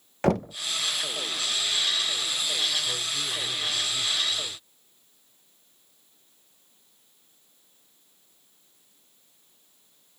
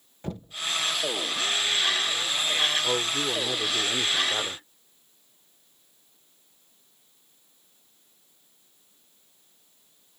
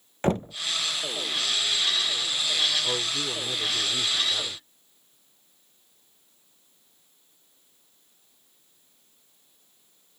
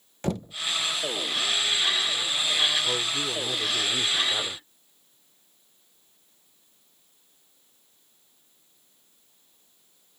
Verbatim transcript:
Oh, you will never do anything better.